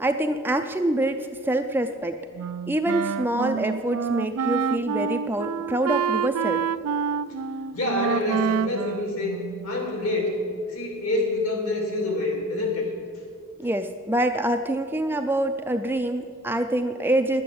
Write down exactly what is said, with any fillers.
I think action builds self respect. Even small efforts make you feel very prou- proud of yourself. Yeah, and, and like sometimes people say, I'm too late. See, age becomes an excuse again, isn't it? Yes, but uh, thinking about a dream, I think age